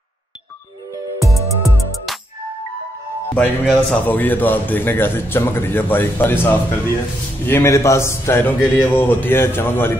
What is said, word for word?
Bike वगैरह साफ हो गई है, तो आप देखने कैसे चमक रही है बाइक। सारी साफ कर दी है। ये मेरे पास टायरों के लिए वो होती है चमक वाली